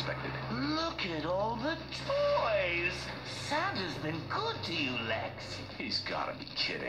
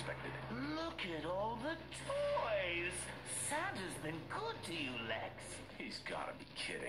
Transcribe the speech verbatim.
expected. Look at all the toys! Santa's been good to you, Lex. He's gotta be kidding.